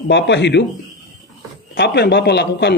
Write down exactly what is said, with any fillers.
Bapak hidup, apa yang Bapak lakukan